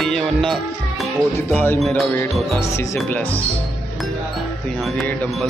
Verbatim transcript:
ये वरना होती तो आज मेरा वेट होता अस्सी से प्लस। तो यहाँ के डंबल